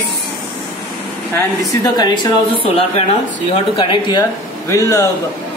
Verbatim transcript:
And this is the connection of the solar panel. So you have to connect here. We'll uh,